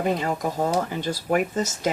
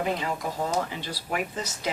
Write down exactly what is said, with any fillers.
alcohol and just wipe this down.